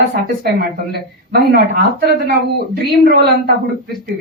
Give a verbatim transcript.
Satisfy ಮಾಡ್ತಂದ್ರೆ why not ಆ ತರದ್ ನಾವು ಡ್ರೀಮ್ ರೋಲ್ ಅಂತ ಹುಡುಕ್ತಿರ್ತೀವಿ.